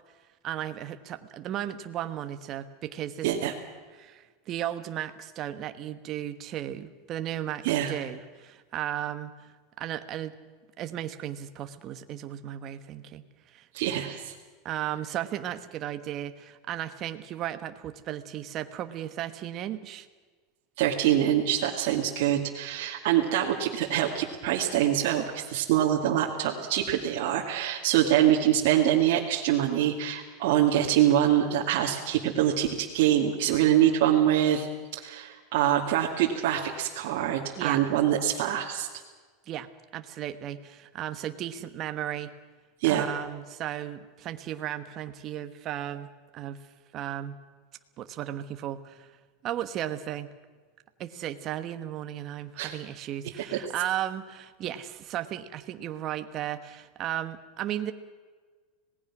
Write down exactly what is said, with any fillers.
and I have it hooked up at the moment to one monitor because this, yeah. the older Macs don't let you do two, but the newer Macs yeah. do. Um, and, and as many screens as possible is, is always my way of thinking. Yes. Um, so I think that's a good idea. And I think you're right about portability. So probably a thirteen inch. thirteen inch, that sounds good. And that will keep help keep the price down as well, because the smaller the laptop, the cheaper they are. So then we can spend any extra money on getting one that has the capability to game, because we're going to need one with a gra good graphics card yeah. and one that's fast. Yeah, absolutely. Um, so decent memory. Yeah. Um, so plenty of RAM, plenty of um, of um, what's what I'm looking for? Oh, what's the other thing? It's it's early in the morning and I'm having issues. Yes. Um, yes. So I think I think you're right there. Um, I mean. The